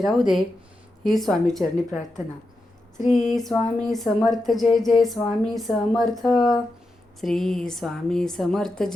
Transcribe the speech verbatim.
राहू दे ही स्वामीचरणी प्रार्थना. श्री स्वामी समर्थ जय जय स्वामी समर्थ. श्री स्वामी समर्थ.